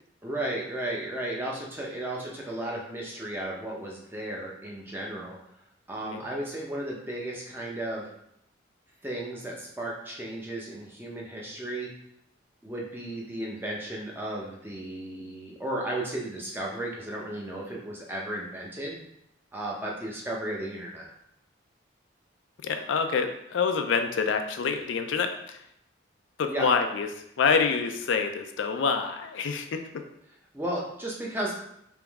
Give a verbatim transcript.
Right, right, right. It also took it also took a lot of mystery out of what was there in general. Um, I would say one of the biggest kind of things that sparked changes in human history would be the invention of the, or I would say the discovery, because I don't really know if it was ever invented, uh, but the discovery of the internet. Yeah, okay. It was invented actually, the internet. But Yeah. why is why do you say this though? Why? Well, just because